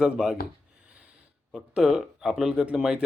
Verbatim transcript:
भाग आहे. फक्त आपल्याला त्यातले माहिती